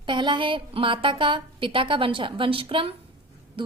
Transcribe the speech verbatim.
पहला है माता का पिता का वंश वंशक्रम,